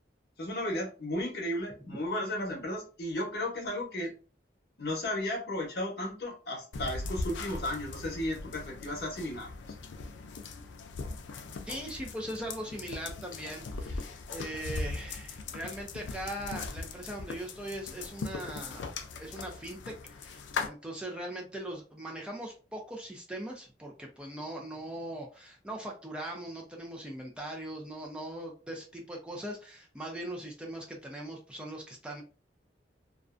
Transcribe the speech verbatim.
Eso es una habilidad muy increíble, muy buena en las empresas, y yo creo que es algo que no se había aprovechado tanto hasta estos últimos años. No sé si en tu perspectiva sea similar. Sí, sí, pues es algo similar también. Eh, realmente acá la empresa donde yo estoy es, es una es una fintech. Entonces realmente los manejamos pocos sistemas porque pues no no no facturamos, no tenemos inventarios, no no de ese tipo de cosas. Más bien los sistemas que tenemos pues son los que están